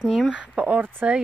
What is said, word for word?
nim po orce.